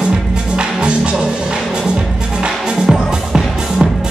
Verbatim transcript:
(no speech)